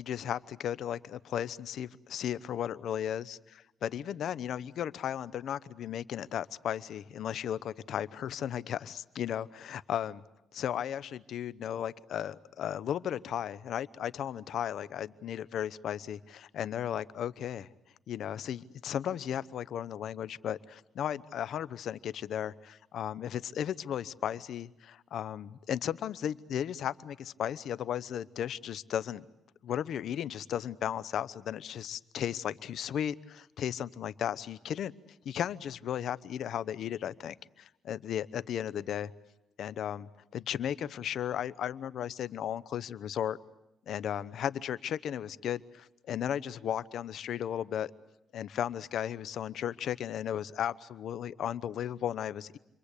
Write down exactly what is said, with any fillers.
You just have to go to, like, a place and see f see it for what it really is. But even then, you know, you go to Thailand, they're not gonna be making it that spicy unless you look like a Thai person, I guess, you know? Um, so I actually do know, like, a a little bit of Thai, and I I tell them in Thai, like, "I need it very spicy," and they're like, "Okay." You know, so y sometimes you have to, like, learn the language, but no, I one hundred percent get you there. Um, if it's if it's really spicy, um and sometimes they they just have to make it spicy, otherwise the dish just doesn't whatever you're eating just doesn't balance out, so then it just tastes, like, too sweet, tastes something like that, so you couldn't you kinda just really have to eat it how they eat it, I think, at the at the end of the day. And, um, but Jamaica for sure, I I remember I stayed in an all-inclusive resort and, um, had the jerk chicken, it was good, and then I just walked down the street a little bit and found this guy who was selling jerk chicken, and it was absolutely unbelievable, and I was